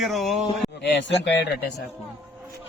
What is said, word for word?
ಸುಮ್ಕ ಹೇಳ್ರಟ್ಟೆ ಸಾಕು.